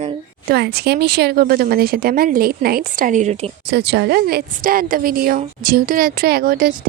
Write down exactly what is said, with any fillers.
তো আজকে আমি শেয়ার করবো তোমাদের সাথে আমার late night study routine. So চলো লেটস স্টার্ট দ্য ভিডিও। যেহেতু রাত্রে এগারোটা